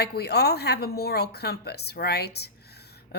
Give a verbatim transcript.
Like we all have a moral compass, right?